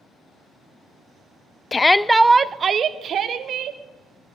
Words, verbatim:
Ten dollars? Are you kidding me?